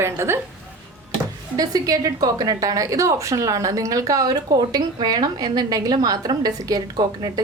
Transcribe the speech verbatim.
വേണ്ടത് ഡെസിക്കേറ്റഡ് കോക്കനട്ടാണ്. ഇത് ഓപ്ഷണലാണ്. നിങ്ങൾക്ക് ആ ഒരു കോട്ടിംഗ് വേണം എന്നുണ്ടെങ്കിൽ മാത്രം ഡെസിക്കേറ്റഡ് കോക്കനട്ട്